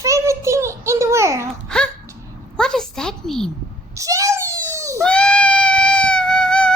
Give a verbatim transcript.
favorite thing in the world. Huh? What does that mean? Jelly! Wow!